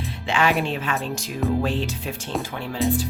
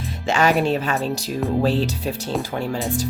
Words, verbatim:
the agony of having to wait fifteen, twenty minutes to